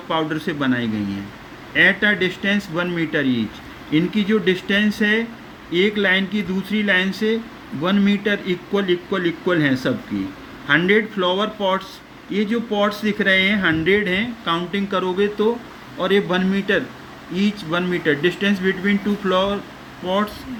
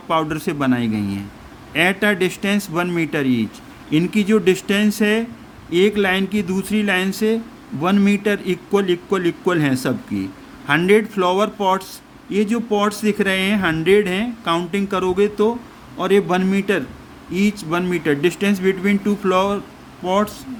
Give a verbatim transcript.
Powder से बनाई गई हैं at a distance one metre each. इनकी जो डिस्टेंस है एक लाइन की दूसरी लाइन से one metre equal equal equal हैं सबकी। हंड्रेड फ्लावर पॉट्स, ये जो पॉट्स दिख रहे हैं हंड्रेड हैं काउंटिंग करोगे तो, और ये one metre each one metre distance between two flower pots